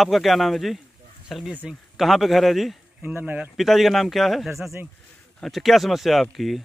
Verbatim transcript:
आपका क्या नाम है जी? सरबीर सिंह। कहाँ पे घर है जी? इंदर नगर। पिताजी का नाम क्या है? दर्शन सिंह। अच्छा, क्या समस्या है आपकी?